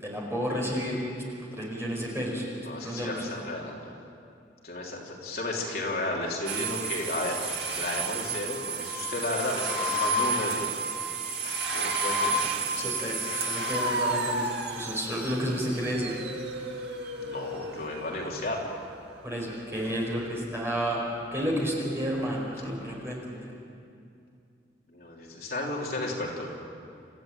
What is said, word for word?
Te la puedo recibir por tres millones de pesos. No, eso sí no es tan real. Yo no, yo me quiero real, le estoy diciendo que, a ver, traemos en cero, porque si usted la verdad, más números, no te ¿Eso es lo que usted quiere decir? No, yo vengo a negociar. Por eso, ¿qué es lo que está... ¿Qué es lo que usted quiere, hermano? Solo que lo cuente. No, está algo que usted es experto.